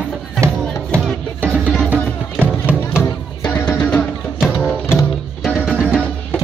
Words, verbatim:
(no speech)